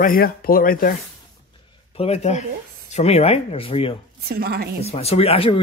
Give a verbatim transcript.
Right here. Pull it right there. Put it right there. It is? It's for me, right? Or it's for you? It's mine. It's mine. So we actually...